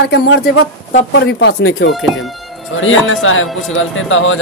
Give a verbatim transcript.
के मर जेब तब पर भी पास नहीं खेल छोड़िए ना साहब, कुछ गलती तो हो